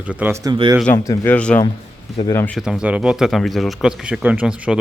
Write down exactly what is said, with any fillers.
Także teraz tym wyjeżdżam, tym wjeżdżam. Zabieram się tam za robotę. Tam widzę, że już klocki się kończą z przodu.